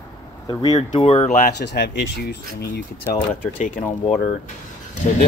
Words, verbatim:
The rear door latches have issues. I mean, you can tell that they're taking on water. So this